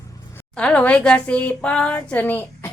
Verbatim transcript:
હાલો વાગ્યા છે પાંચ અને